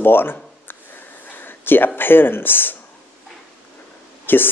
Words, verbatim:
bỏ nó chỉ appearance chỉ